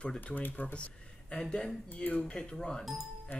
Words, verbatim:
for the tuning purpose. And then you hit run, and